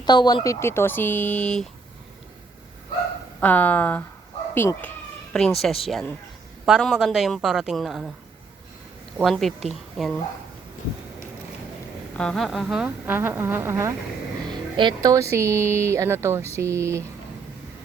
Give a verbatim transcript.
Ito one fifty to si uh, Pink Princess yan. Parang maganda yung parating na ano. one fifty yan. Aha, aha, aha, aha, aha. Ito si ano to, si